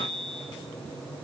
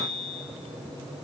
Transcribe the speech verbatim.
(no speech)